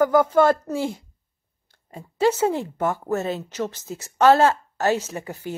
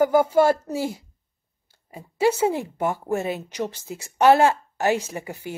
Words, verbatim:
wat vat nie. Intussen het Bakore en Chopsticks alle huislike